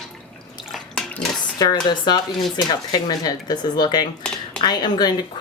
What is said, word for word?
I'm going to stir this up. You can see how pigmented this is looking. I am going to